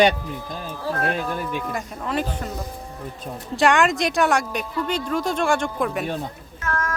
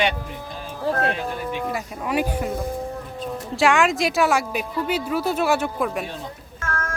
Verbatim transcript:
দেখেন অনেক সুন্দর, যার যেটা লাগবে খুবই দ্রুত যোগাযোগ করবেন।